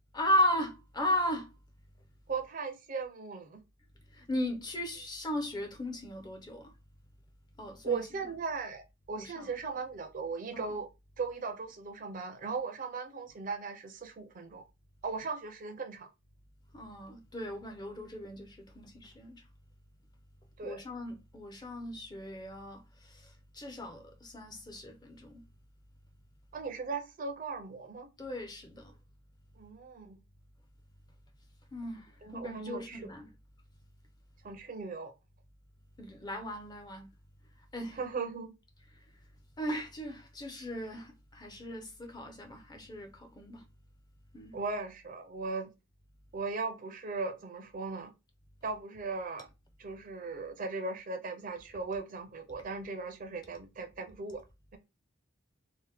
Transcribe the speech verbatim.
啊啊！我太羡慕了。你去上学通勤有多久啊？哦，我现在我现在其实上班比较多，我一周、嗯、周一到周四都上班，然后我上班通勤大概是四十五分钟。哦，我上学时间更长。嗯，对，我感觉欧洲这边就是通勤时间长。对，我上我上学也要至少三四十分钟。哦，你是在斯德哥尔摩吗？对，是的。嗯嗯，我感觉就是很难。想去旅游。来玩来玩。哎哎，就就是还是思考一下吧，还是考公吧。嗯，我也是，我我要不是怎么说呢，要不是就是在这边实在待不下去了，我也不想回国，但是这边确实也待不待待不住啊。